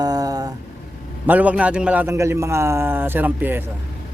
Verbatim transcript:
uh, maluwag nating matatanggal yung mga sirang pyesa.